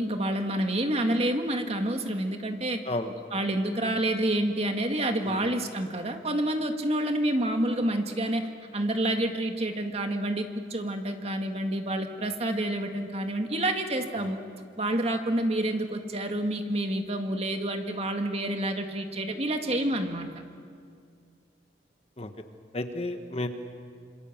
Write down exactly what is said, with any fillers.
ఇంక వాళ్ళని మనం ఏమి అనలేము. మనకు అనవసరం. ఎందుకంటే అవును. వాళ్ళెందుకు రాలేదు ఏంటి అనేది అది వాళ్ళిష్టం కదా! కొంతమంది వచ్చినోళ్ళని మేము మామూలుగా మంచిగానే అందరిలాగే ట్రీట్ చేయటం కానివ్వండి, కూర్చోమనడం కానివ్వండి, వాళ్ళకి ప్రసాదాలు ఇవ్వటం కానివ్వండి, ఇలాగే చేస్తాము. వాళ్ళు రాకుండా మీరెందుకొచ్చారు? మీకు మేమివ్వము. లేదు అంటే వాళ్ళని వేరేలాగా ట్రీట్ చేయడం ఇలా చేయమనమాట. ఓకే. అయితే మీరు